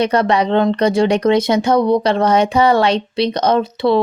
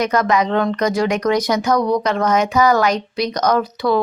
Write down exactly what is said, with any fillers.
का बैकग्राउंड का जो डेकोरेशन था वो करवाया था लाइट पिंक और थो